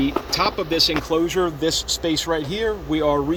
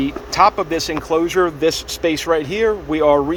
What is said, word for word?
The top of this enclosure, this space right here, we are